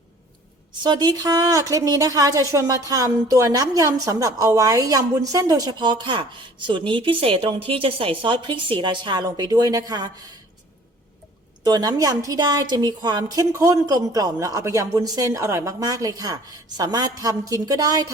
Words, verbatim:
สวัสดีค่ะคลิปนี้นะคะจะชวนมาทำตัวน้ำยำสำหรับเอาไว้ยำวุ้นเส้นโดยเฉพาะค่ะสูตรนี้พิเศษตรงที่จะใส่ซอสพริกศรีราชาลงไปด้วยนะคะตัวน้ำยำที่ได้จะมีความเข้มข้นกลมกล่อมแล้วเอาไปยำวุ้นเส้นอร่อยมากๆเลยค่ะสามารถทำกินก็ได้